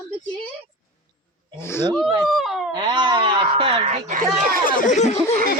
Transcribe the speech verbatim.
কি